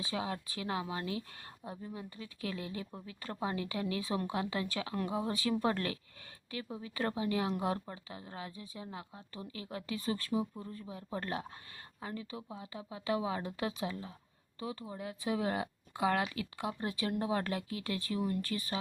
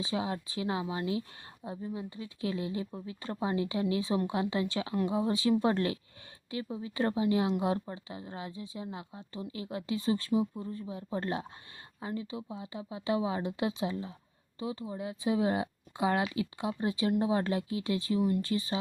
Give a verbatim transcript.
आठची नामाने अभिमंत्रित केलेले पवित्र पाणी त्यांनी सोमकांतांच्या अंगावर शिंपडले. ते पवित्र पाणी अंगावर पडताच राजाच्या नाकातून एक अतिसूक्ष्म पुरुष बाहेर पडला आणि तो पाहता पाहता वाढतच चालला. तो थोड्याच वेळा काळात इतका प्रचंड वाढला की त्याची उंची सात